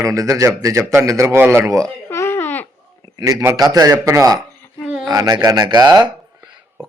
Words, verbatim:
నిద్ర చెప్తే చెప్తాను నిద్రపోవాల నువ్వు నీకు మా కథ చెప్పను అనకనక